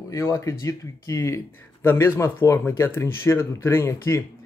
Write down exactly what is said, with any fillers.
Eu acredito que, da mesma forma que a trincheira do trem aqui